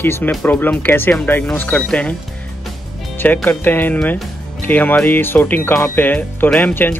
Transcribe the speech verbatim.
कि इसमें प्रॉब्लम कैसे हम डायग्नोस करते हैं। चेक करते हैं इनमें कि हमारी शॉर्टिंग कहाँ पे है। तो रैम चेंज